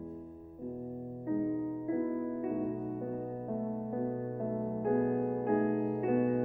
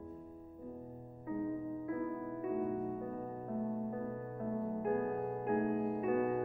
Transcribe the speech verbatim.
(no speech)